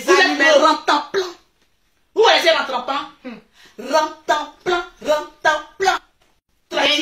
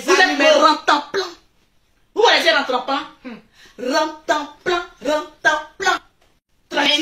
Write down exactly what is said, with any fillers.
Vous êtes le rentaplan. Vous voyez, rentre en plan. Rentaplan, rentaplan.